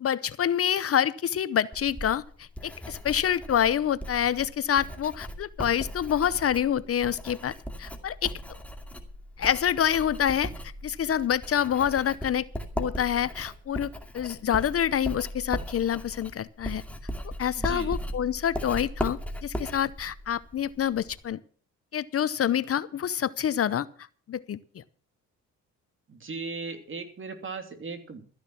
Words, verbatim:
बचपन में हर किसी बच्चे का एक स्पेशल टॉय होता है जिसके साथ वो मतलब टॉयज तो बहुत सारे होते हैं उसके पास। पर एक ऐसा टॉय होता है जिसके साथ बच्चा बहुत ज़्यादा कनेक्ट होता है और ज़्यादातर टाइम उसके साथ खेलना पसंद करता है। तो ऐसा वो कौन सा टॉय था जिसके साथ आपने अपना बचपन के जो समय था वो सबसे ज़्यादा व्यतीत किया? जी, एक मेरे पास एक